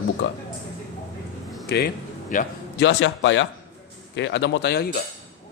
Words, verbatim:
buka. Oke, ya. Jelas ya, Pak ya? Oke, ada mau tanya lagi nggak?